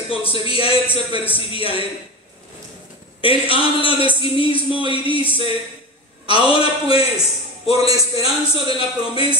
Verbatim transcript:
se concebía él, se percibía él. Él habla de sí mismo y dice: ahora pues, por la esperanza de la promesa